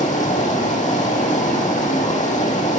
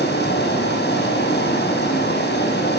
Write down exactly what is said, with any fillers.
(no speech)